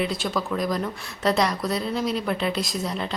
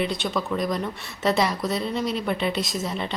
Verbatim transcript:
ब्रेडचे पकोडे बनव. तर त्या अगोदर ना मी बटाटे शिजायला